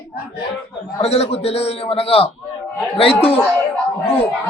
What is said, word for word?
ప్రజలకు తెలియనివనగా రైతు